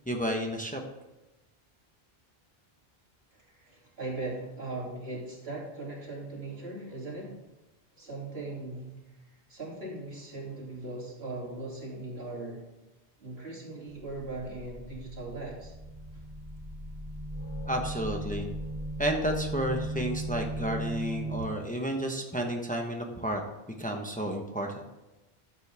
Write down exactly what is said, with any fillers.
You buy in a shop. I bet um, it's that connection to nature, isn't it? Something, something we seem to be lost, um, losing in our increasingly urban and digital lives. Absolutely. And that's where things like gardening or even just spending time in a park become so important.